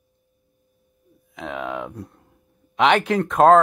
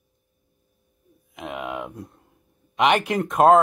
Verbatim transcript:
Uh, I can carve